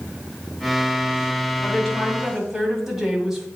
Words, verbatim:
By the time that a third of the day was